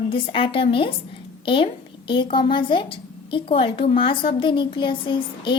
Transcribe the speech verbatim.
this atom is M A comma Z equal to mass of the nucleus is